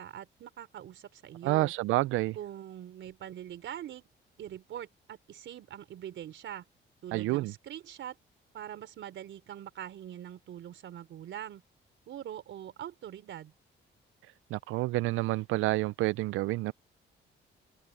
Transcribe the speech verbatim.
at makakausap sa Ah, iyo. sabagay. Kung may panliligalig, i-report at isave ang ebidensya tulad ng Ayun. screenshot para mas madali kang makahingi ng tulong sa magulang, guro o autoridad. Naku, gano'n naman pala yung puwedeng gawin 'no.